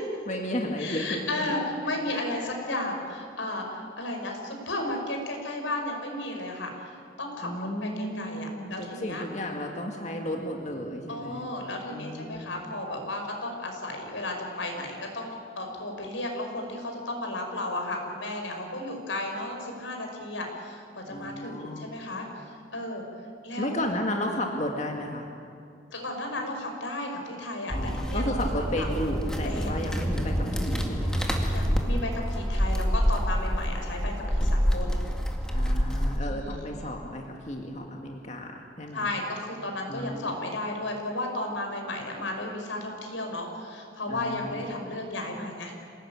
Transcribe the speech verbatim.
ไม่มีอะไรเลย เออไม่มีอะไรสักอย่างเอ่ออะไรนะซูเปอร์มาร์เกตใกล้ๆบ้านยังไม่มีเลยค่ะต้องขัอ๋บรถไปไกอลๆอะแล้วทุกทีเนี้ย สิ่งทุกอย่างเราต้องใช้รถหมดเลยใช่อ๋อไหมแล้วทีอืนี้ใช่ไหมคะพอแบบว่าก็ต้องอาศัยเวลาจะไปไหนก็ต้องเอ่อโทรไปเรียกแล้วคนที่เขาจะต้องมารับเราอะค่ะคุณแม่เนี่ยเขาก็อยู่ไกลเนาะสิบห้านาทีอะกว่าจะมาถึงใช่ไหมคะเออแล้วไม่ก่อนหน้านั้นเราขับรถได้ไหมคะแต่ก่อนหน้านั้นเราขับได้ขับที่ไทยอะแต่ทีเนี้ยก็คือขับรถเป็นอยู่แต่ว่ายังไม่มีใบขับขี่มีใบขับขี่ไทยแล้วก็ตอนมาใหม่ๆอะใช้ใบขับขี่สากล เออต้องไปสอบใบขับขี่ของอเมริกาใช่ไหมใช่ก็คือตอนนั้นก็ยังสอบไม่ได้ด้วยเพราะว่าตอนมาใหม่ๆเนี่ยมาด้วยวีซาท่องเที่ยวเนาะเพราะว่ายังไม่ได้ทำเรื่องย้ายมาไง